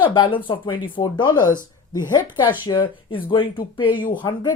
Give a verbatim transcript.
a balance of twenty-four dollars, the head cashier is going to pay you one hundred